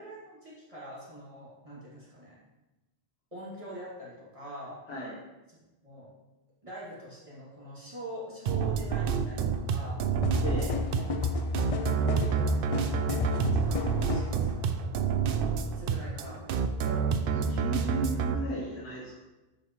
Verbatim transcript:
時期からその、なんていうんですかね、音響であったりとか、はい。そのライブとしてのこのショー、ショーデザインみたいなのが、ええ